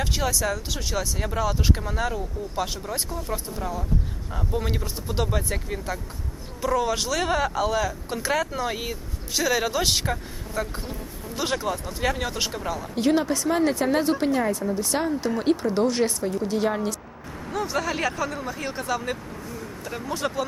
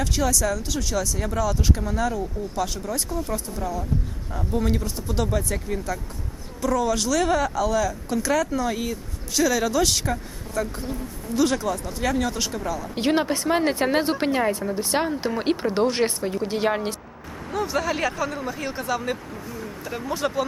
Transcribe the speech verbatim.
Я вчилася, не те, що вчилася, я брала трошки манеру у Паші Бродського, просто брала, бо мені просто подобається, як він так про важливе, але конкретно і чотири рядочка, так дуже класно. Я в нього трошки брала. Юна письменниця не зупиняється на досягнутому і продовжує свою діяльність. Ну, взагалі, Архангел Михаїл казав, не можна планувати